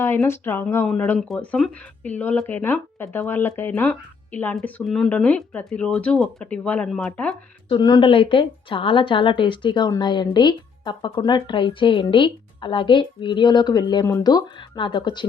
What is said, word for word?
అయినా స్ట్రాంగ్గా ఉండడం కోసం పిల్లోళ్ళకైనా పెద్దవాళ్ళకైనా ఇలాంటి సున్నుండని ప్రతిరోజు ఒక్కటి ఇవ్వాలన్నమాట. సున్నుండలు అయితే చాలా చాలా టేస్టీగా ఉన్నాయండి. తప్పకుండా ట్రై చేయండి. అలాగే వీడియోలోకి వెళ్ళే ముందు నాదొక చిన్న